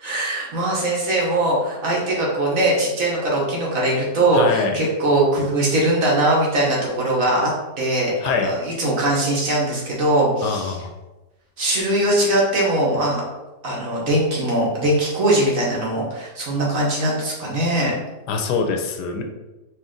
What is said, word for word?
まあ、先生も相手がこうね、ちっちゃいのから大きいのからいると、はい。結構工夫してるんだな、みたいなところがあって、はい。いつも感心しちゃうんですけど、あ種類は違っても、まあ、あの、電気も、電気工事みたいなのも、そんな感じなんですかね。あ、あ、そうですね。